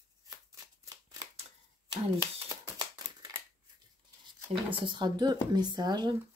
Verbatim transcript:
Allez. Eh bien, ce sera deux messages